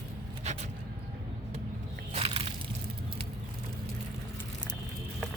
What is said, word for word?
(no speech)